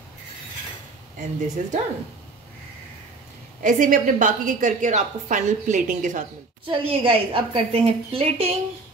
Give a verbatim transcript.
And this is done. ऐसे मैं अपने बाकी के करके और आपको फाइनल प्लेटिंग के साथ मिलती। चलिए गाइज अब करते हैं प्लेटिंग।